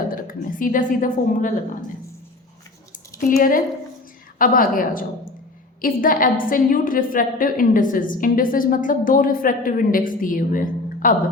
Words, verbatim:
याद रखना है, सीधा सीधा फॉर्मूला लगाना है। क्लियर है? अब आगे आ जाओ। If the absolute refractive indexes, indexes मतलब दो रिफ्रैक्टिव इंडेक्स दिए हुए हैं। अब